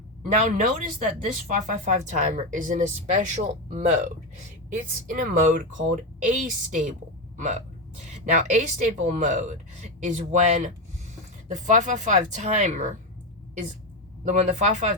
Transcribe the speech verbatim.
Now notice that this five five five timer is in a special mode. It's in a mode called astable mode. Now astable mode is when the five five five timer is the when the five five